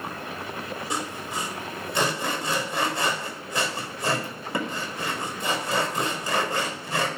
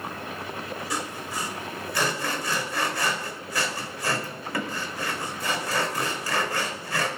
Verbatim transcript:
(no speech)